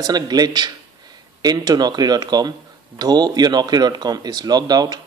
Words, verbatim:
a glitch into Naukri dot com. Though your Naukri dot com is logged out,